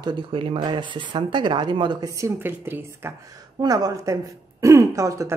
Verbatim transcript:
di quelli magari a sessanta gradi, in modo che si infeltrisca. Una volta tolto